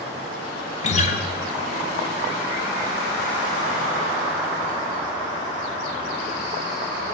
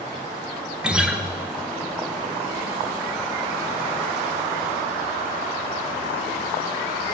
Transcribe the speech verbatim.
(no speech)